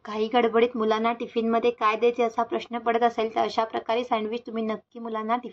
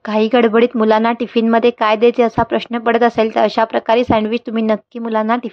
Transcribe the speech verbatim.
काही गडबडीत मुलांना टिफिनमध्ये काय द्यायचे असा प्रश्न पडत असेल तर अशा प्रकारे सँडविच तुम्ही नक्की मुलांना टिफिन